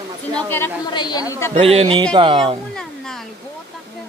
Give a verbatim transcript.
Si no, que era como rellenita. Rellenita. Unas nalgotas.